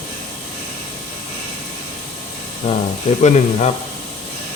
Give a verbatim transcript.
อ่าเปเปอร์หนึ่งครับ